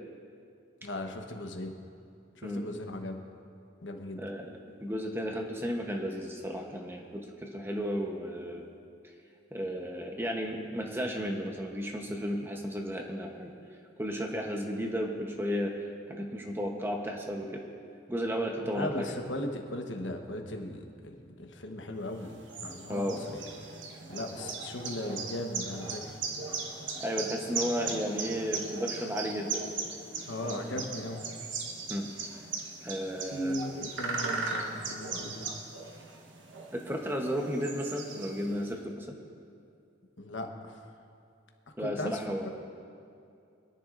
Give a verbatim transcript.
آه شفت جزئين. شفت امم جزئين عجبني. عجبني جدا. آه، الجزء التاني دخلته سينما كان لذيذ الصراحة، كان يعني كنت فكرته حلوة و آه، يعني ما تزهقش منه، مثلا ما تجيش في نص الفيلم تحس نفسك زهقت منه أو حاجة. كل شوية في أحداث جديدة وكل شوية حاجات مش متوقعة بتحصل وكده. الجزء الأول أكيد طبعا لا أحلى بس حاجة. كواليتي كواليتي لا كواليتي ال- ال- الفيلم حلو قوي عن الافلام اه المصريه. لا بس شغل جامد على فكره. أيوة تحس إن هو يعني إيه برودكشن عالي جدا. اه عجبني قوي. مم. في آه، ايه تاني؟ اتفرجت على ذا ووكينج ديد مثلا لو جبنا سيرته مثلا؟ لا لا كنت عايز الصراحة اتفرج. هو